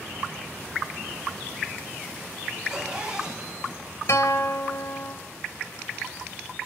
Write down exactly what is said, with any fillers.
(no speech)